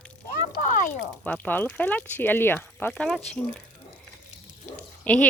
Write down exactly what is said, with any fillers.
E a Apolo? O Apolo foi latir. Ali, ó. O Apolo tá latindo. Henrique.